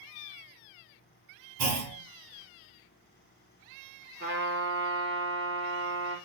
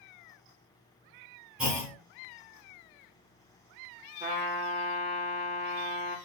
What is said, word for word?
(no speech)